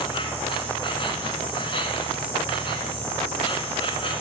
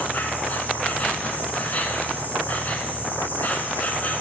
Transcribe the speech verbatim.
(no speech)